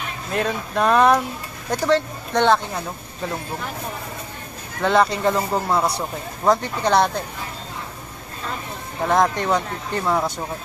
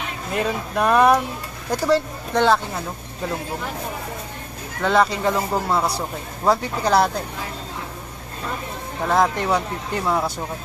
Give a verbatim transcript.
Meron ng... Ito ba yung lalaking ano? Galunggong? Lalaking galunggong mga kasuke. one fifty kalahati. Kalahati, one fifty mga kasuke.